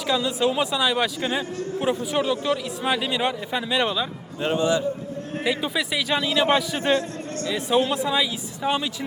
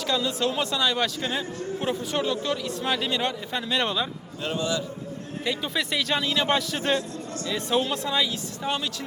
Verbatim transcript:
Başkanlığı Savunma Sanayi Başkanı Profesör Doktor İsmail Demir var. Efendim merhabalar. Merhabalar. Teknofest heyecanı yine başladı. Ee, savunma sanayi istihdamı için